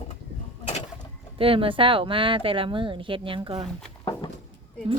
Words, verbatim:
ตื่นมาเช้ามาแต่ละมื้อเฮ็ดหยังก่อนตื่น